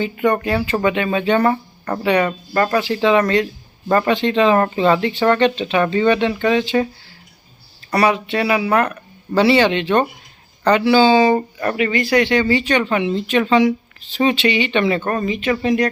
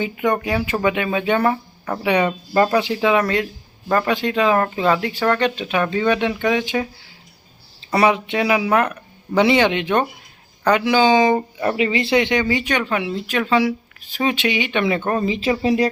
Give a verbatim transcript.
મિત્રો કેમ છો બધા મજામાં? આપણે બાપા સીતારામ એ બાપા સીતારામ આપણું હાર્દિક સ્વાગત તથા અભિવાદન કરે છે અમારા ચેનલમાં. બન્યા રહેજો. આજનો આપણી વિષય છે મ્યુચ્યુઅલ ફંડ. મ્યુચ્યુઅલ ફંડ શું છે એ તમને કહો. મ્યુચ્યુઅલ ફંડ એક